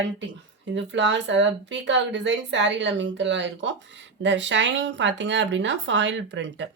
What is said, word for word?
Bunting இது flowers, அதாவது peacock design சாரியில் மிங்கெல்லாம் இருக்கும். இந்த ஷைனிங் பார்த்தீங்க அப்படின்னா ஃபாயில் பிரிண்ட்டு.